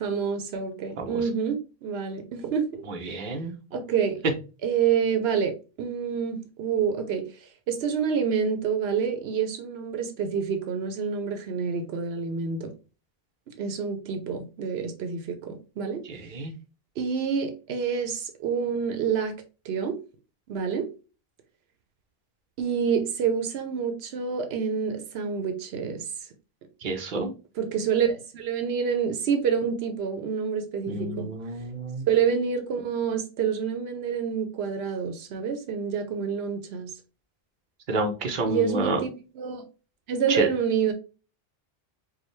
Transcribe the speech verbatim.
Famosa, okey. Famosa. Ujú, vale. Muy bien. Okey, eh, vale, mm, uh, okey. Esto es un alimento, ¿vale? Y es un nombre específico, no es el nombre genérico del alimento. Es un tipo de específico, ¿vale? Okey. Y es un lácteo, ¿vale? Y se usa mucho en sándwiches, ¿Queso? porque suele, suele venir en... Sí, pero un tipo, un nombre específico. Mm, Suele venir como, te lo suelen vender en cuadrados, ¿sabes? En, ya como en lonchas. ¿será un queso, Y es mm, muy ah, típico, es del che Reino Unido.